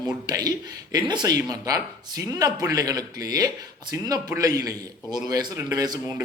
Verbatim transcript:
முட்டை என்ன செய்யும் என்றால் சின்ன பிள்ளைகளுக்குள்ளேயே சின்ன பிள்ளையிலேயே ஒரு வயசு ரெண்டு வயசு மூன்று